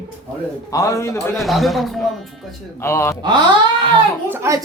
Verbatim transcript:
원래 아 형님들 맨날 남의 방송하면 족같이. 아. 아. 아.